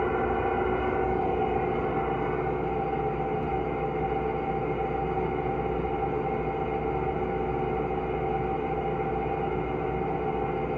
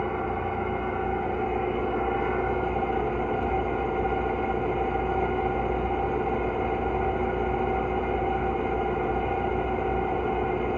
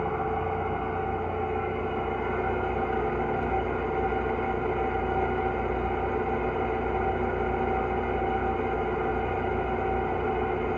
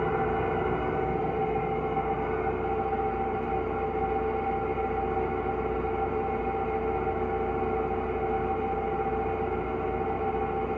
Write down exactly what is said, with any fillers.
(no speech)